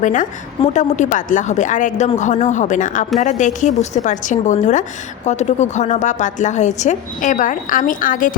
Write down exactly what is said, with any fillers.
হবে না, মোটামুটি পাতলা হবে আর একদম ঘন হবে না। আপনারা দেখে বুঝতে পারছেন বন্ধুরা কতটুকু ঘন বা পাতলা হয়েছে। এবার আমি আগে